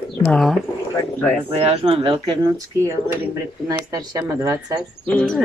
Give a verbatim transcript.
No. Tak dvaja, bo ja už mám veľké vnúčky a hovorím, že tu najstaršia má dvadsať. Mm.